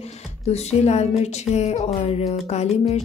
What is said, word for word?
दूसरी लाल मिर्च है और काली मिर्च